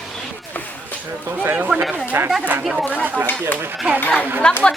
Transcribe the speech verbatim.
สงสัยต้องการฉากฉากเที่ยวไหมแขนรับบท